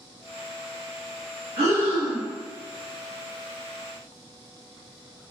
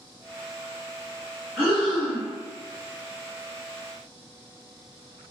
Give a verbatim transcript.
(no speech)